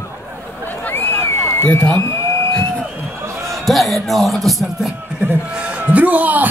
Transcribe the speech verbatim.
Je tam? To je jedno, na to serte. Druhá